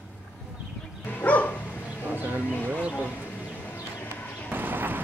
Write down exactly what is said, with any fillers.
Hacen el museo.